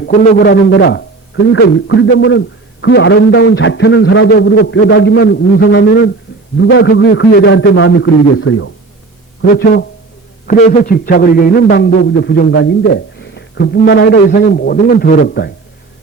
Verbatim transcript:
꼴로보라는 거라. 그러니까 그러다면은 그 아름다운 자체는 사라져버리고 뼈다귀만 웅성하면은 누가 그, 그 여자한테 마음이 끌리겠어요? 그렇죠? 그래서 집착을 이기는 방법이 부정간인데 그뿐만 아니라 이 세상의 모든 건 더럽다.